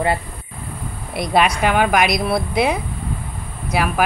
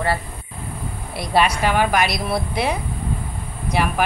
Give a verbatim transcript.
এই গাছটা আমার বাড়ির মধ্যে জাম্পার